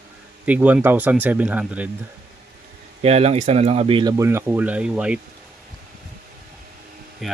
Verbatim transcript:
tig one thousand seven hundred. Kaya lang isa na lang available na kulay, white.